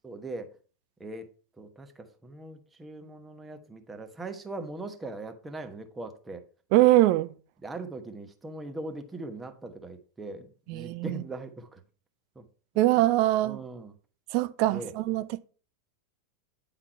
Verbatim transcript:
そう、で、えっと、確かその宇宙もののやつ見たら、最初は物しかやってないのね、怖くて。うん。で、ある時に人も移動できるようになったとか言って、へ実験え。台とか。そう。うわ、うん。そっか、でそんなて